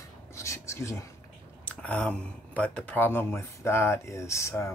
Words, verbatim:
excuse me. Um, but the problem with that is um,